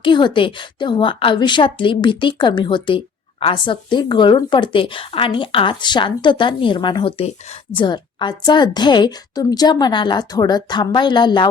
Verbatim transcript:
की होते तेव्हा आयुष्यातली भीती कमी होते, आसक्ती गळून पडते आणि आत शांतता निर्माण होते. जर आजचा अध्याय तुमच्या मनाला थोडं थांबायला लाव